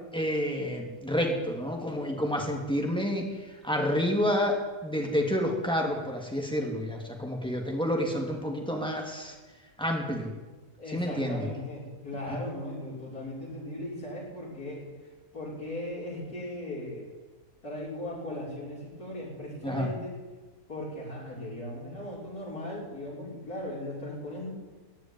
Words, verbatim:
eh, recto, ¿no? Como, y como a sentirme arriba del techo de los carros, por así decirlo, ya. O sea, como que yo tengo el horizonte un poquito más amplio, ¿sí me entiendes? Claro, ¿no? Totalmente entendible. ¿Y sabes por qué? Porque es que traigo a colación esa historia, precisamente ajá. porque ajá, ayer íbamos en la moto normal, íbamos, claro, en los trancones